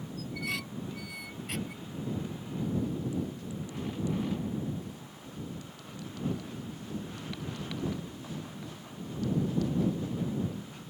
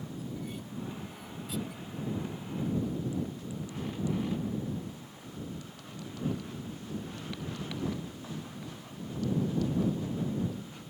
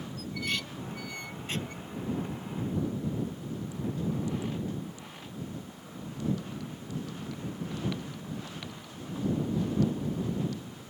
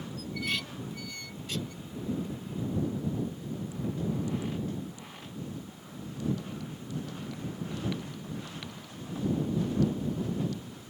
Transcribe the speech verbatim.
(no speech)